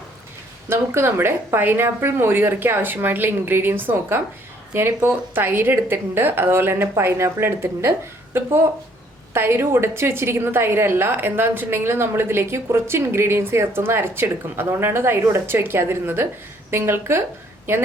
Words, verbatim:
നമുക്ക് നമ്മുടെ പൈനാപ്പിൾ മോരുകറിക്ക് ആവശ്യമായിട്ടുള്ള ഇൻഗ്രീഡിയൻസ് നോക്കാം. ഞാനിപ്പോൾ തൈര് എടുത്തിട്ടുണ്ട്, അതുപോലെ തന്നെ പൈനാപ്പിൾ എടുത്തിട്ടുണ്ട്. ഇതിപ്പോൾ തൈര് ഉടച്ചു വെച്ചിരിക്കുന്ന തൈരല്ല, എന്താണെന്ന് വെച്ചിട്ടുണ്ടെങ്കിൽ നമ്മളിതിലേക്ക് കുറച്ച് ഇൻഗ്രീഡിയൻസ് ചേർത്തൊന്ന് അരച്ചെടുക്കും. അതുകൊണ്ടാണ് തൈര് ഉടച്ചു വയ്ക്കാതിരുന്നത്. നിങ്ങൾക്ക്